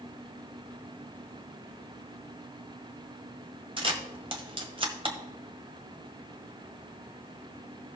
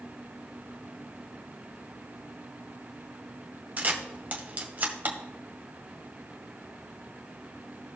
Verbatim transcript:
(no speech)